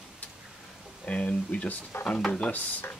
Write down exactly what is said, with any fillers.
and we just undo this